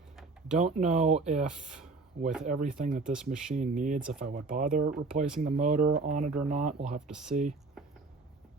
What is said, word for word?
Don't know if with everything that this machine needs, if I would bother replacing the motor on it or not. We'll have to see.